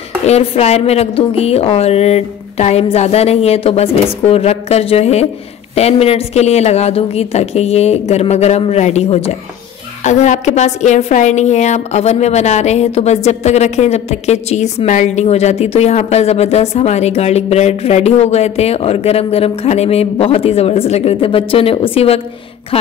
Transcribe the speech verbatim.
Air fryer में रख दूंगी और टाइम ज़्यादा नहीं है तो बस मैं इसको रख कर जो है टेन मिनट्स के लिए लगा दूंगी ताकि ये गर्मा गर्म रेडी हो जाए। अगर आपके पास एयर फ्रायर नहीं है, आप ओवन में बना रहे हैं, तो बस जब तक रखें जब तक कि चीज़ मेल्ट नहीं हो जाती। तो यहाँ पर ज़बरदस्त हमारे गार्लिक ब्रेड रेडी हो गए थे और गरम गरम खाने में बहुत ही ज़बरदस्त लग रहे थे। बच्चों ने उसी वक्त